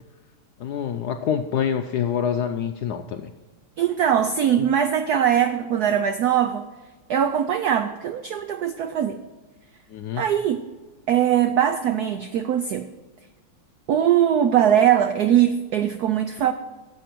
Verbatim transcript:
Eu não, não acompanho fervorosamente, não, também. Então, sim, mas naquela época, quando eu era mais nova, eu acompanhava, porque eu não tinha muita coisa para fazer. Uhum. Aí, é, basicamente, o que aconteceu? O Balela, ele, ele ficou muito famoso